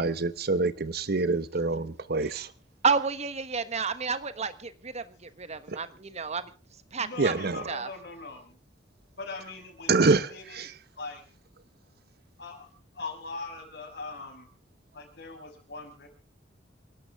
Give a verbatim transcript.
it so they can see it as their own place. Oh well, yeah, yeah, yeah. Now, I mean, I wouldn't like get rid of them, get rid of them. I'm, you know, I'm just packing yeah, up no. and stuff. No, no, no, no. But I mean, when you like a, a lot of the um, like there was one